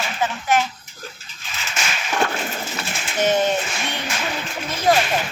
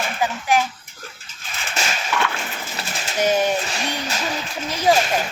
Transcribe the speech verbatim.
करते हैं, ये घूम घूम होता है।